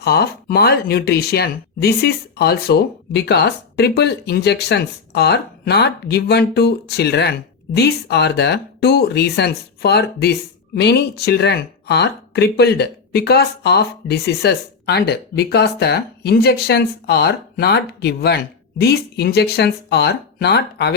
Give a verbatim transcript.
of malnutrition. This is also because triple injections are not given to children. These are the two reasons for this. Many children are crippled because of diseases and because the injections are not given. These injections are not available